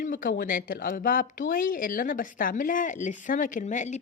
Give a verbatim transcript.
المكونات الأربعة بتوعي اللي أنا باستعملها للسمك المقلي